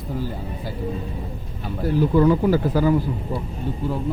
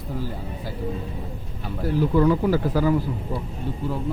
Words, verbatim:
Lukuro na ko nagkasara mo sa ko. Lukuro